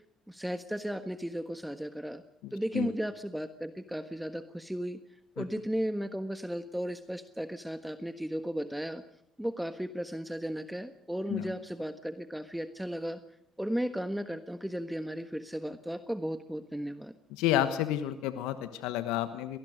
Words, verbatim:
सहजता से आपने चीज़ों को साझा करा। तो देखिए, जी। मुझे आपसे बात करके काफ़ी ज़्यादा खुशी हुई हुँ, और हुँ। जितने मैं कहूँगा सरलता और स्पष्टता के साथ आपने चीज़ों को बताया, वो काफ़ी प्रशंसाजनक है और मुझे हाँ। आपसे बात करके काफ़ी अच्छा लगा और मैं ये कामना करता हूँ कि जल्दी हमारी फिर से बात हो। आपका बहुत-बहुत धन्यवाद। जी, आपसे भी जुड़ के बहुत अच्छा लगा। आपने भी